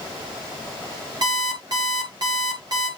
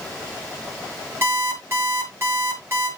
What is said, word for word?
(no speech)